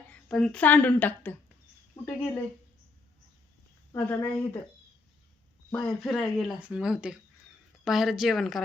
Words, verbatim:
पण सांडून टाकतं. कुठे गेले आता? नाही इथं बाहेर फिरायला गेला असं बहुतेक, बाहेरच जेवण करा.